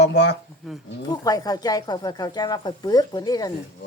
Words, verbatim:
บ่ผู้ข่อยเข้าใจข่อยเข้าใจว่าข่อยปึกคนนี้นั่น